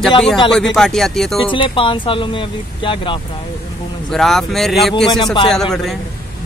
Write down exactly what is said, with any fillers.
जब भी कोई भी पार्टी आती है तो पिछले पाँच सालों में अभी क्या ग्राफ रहा है? ग्राफ में रेप केसेस सबसे ज्यादा बढ़ रहे हैं।